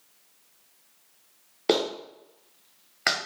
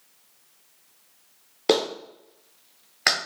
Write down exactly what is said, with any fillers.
(no speech)